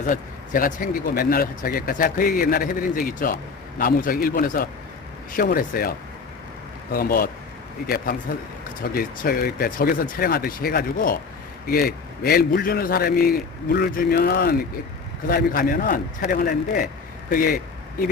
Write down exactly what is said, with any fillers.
그래서 제가 챙기고 맨날 저기 제가 그 얘기 옛날에 해드린 적 있죠. 나무 저기 일본에서 시험을 했어요. 그거 뭐 이게 방사 저기 저 이렇게 적외선 촬영하듯이 해가지고 이게 매일 물 주는 사람이 물을 주면 그 사람이 가면은 촬영을 했는데 그게